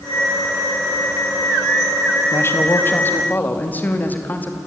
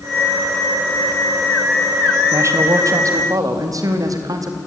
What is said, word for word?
National workshops will follow, and soon, as a consequence,